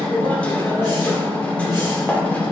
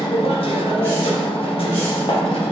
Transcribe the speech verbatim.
(no speech)